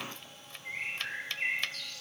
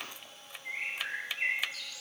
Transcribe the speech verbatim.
(no speech)